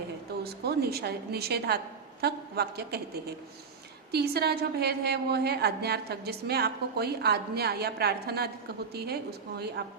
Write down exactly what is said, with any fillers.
हैं, तो उसको निषेधार्थक वाक्य कहते हैं। तीसरा जो भेद है वो है आज्ञार्थक, जिसमें आपको कोई आज्ञा या प्रार्थना होती है, उसको आप